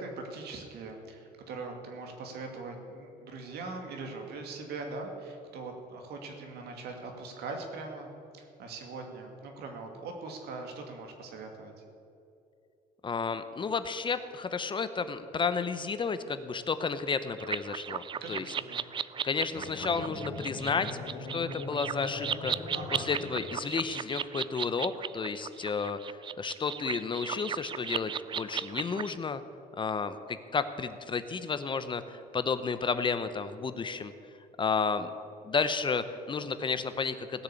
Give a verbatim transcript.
практические, которые вот ты можешь посоветовать м, друзьям или же вообще себе, да, кто вот а, хочет именно начать отпускать прямо а, сегодня? Ну, кроме вот отпуска, что ты можешь посоветовать? Ам, ну, вообще, хорошо это, м, проанализировать, как бы, что конкретно произошло. То есть, конечно, сначала нужно признать, что это была за ошибка, после этого извлечь из нее какой-то урок, то есть, э, что ты научился, что делать больше не нужно, а, как как предотвратить, возможно, подобные проблемы там в будущем. А, дальше нужно, конечно, понять, как это